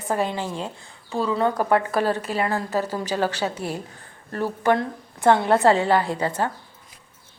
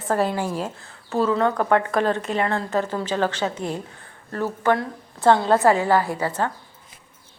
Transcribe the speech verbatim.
असं काही नाही आहे. पूर्ण कपाट कलर केल्यानंतर तुमच्या लक्षात येईल. लूक पण चांगला चाललेला आहे त्याचा.